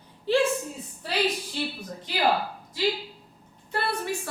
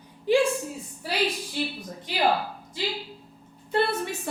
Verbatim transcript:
E esses três tipos aqui, ó, de transmissão